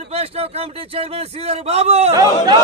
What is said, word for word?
Best of Committee Chairman Sridhar Babu.